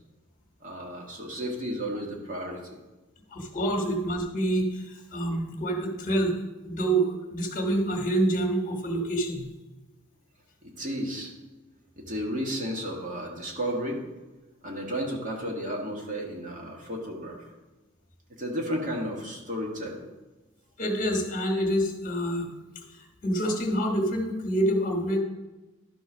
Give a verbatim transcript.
Uh, so safety is always the priority. Of course, it must be um, quite a thrill, though, discovering a hidden gem of a location. It is. It's a real sense of uh, discovery, and they're trying to capture the atmosphere in a photograph. It's a different kind of storytelling. It is, and it is uh, interesting how different creative outlets